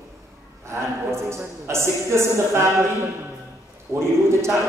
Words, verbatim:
And what's it? A sickness in the family. What do you do with the child?